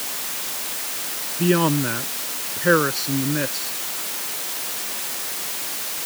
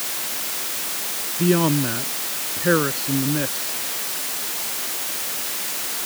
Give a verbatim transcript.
Beyond that, Paris in the mist.